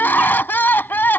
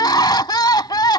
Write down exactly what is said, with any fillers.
(no speech)